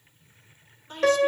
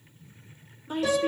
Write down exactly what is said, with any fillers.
Nice.